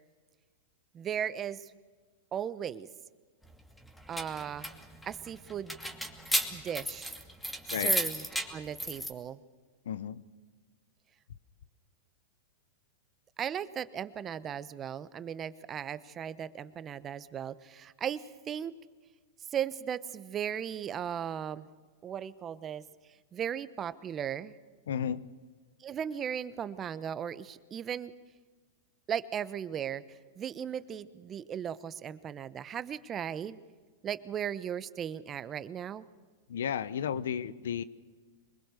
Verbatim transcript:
There is always uh, a seafood dish Right. served on the table. Mm-hmm. I like that empanada as well. I mean, I've I- I've tried that empanada as well. I think since that's very um what do you call this? Very popular, Mm-hmm. even here in Pampanga or e- even like everywhere, they imitate the Ilocos empanada. Have you tried like where you're staying at right now? Yeah, you know the the